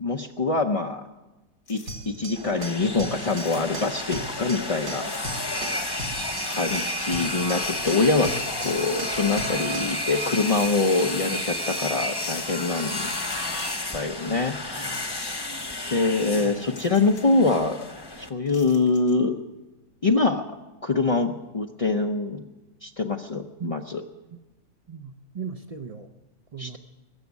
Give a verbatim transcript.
もしくはまあいちじかんににほんかさんぼん歩かしていくかみたいな感じになってきて、親は結構そのあたりで車をやめちゃったから大変なんだよね。でそちらの方はそういう今車を運転してます？まず今してるよ。車して